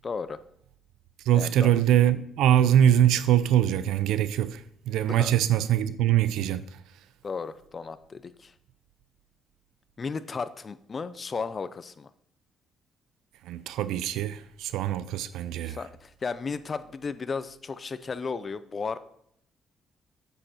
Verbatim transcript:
Doğru. Yani çok Profiterolde ağzın yüzün çikolata olacak yani gerek yok. Bir de değil mi? maç esnasında gidip onu mu yıkayacaksın? Doğru. Donat dedik. Mini tart mı? Soğan halkası mı? Yani tabii ki soğan halkası bence. Sen, yani mini tart bir de biraz çok şekerli oluyor. Boğar